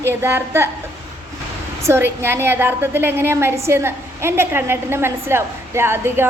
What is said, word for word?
യഥാർത്ഥ സോറി ഞാൻ യഥാർത്ഥത്തിൽ എങ്ങനെയാണ് മരിച്ചതെന്ന് എൻ്റെ കണ്ണേട്ടൻ്റെ മനസ്സിലാവും. രാധിക